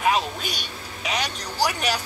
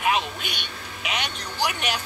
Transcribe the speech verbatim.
Halloween, and you wouldn't have